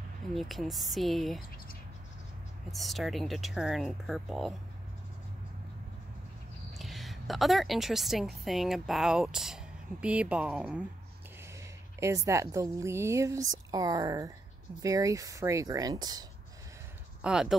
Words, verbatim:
And you can see it's starting to turn purple. The other interesting thing about bee balm is that the leaves are very fragrant. Uh, the